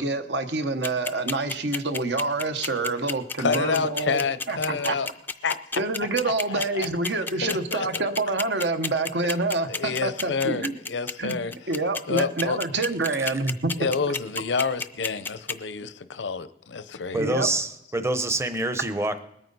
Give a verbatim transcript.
get like even a, a nice used little Yaris or a little cut it out, Chad. Cut it out. It was the good old days. We should have stocked up on a hundred of them back then, huh? Yes, sir. Yes, sir. Yep. Well, now they're ten grand. Yeah, what was it? The Yaris gang. That's what they used to call it. That's great. Were those yep. were those the same years you walked